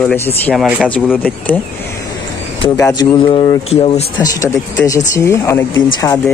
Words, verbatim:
চলে এসেছি আমার গাছগুলো দেখতে। তো গাছগুলোর কি অবস্থা সেটা দেখতে এসেছি। অনেকদিন ছাদে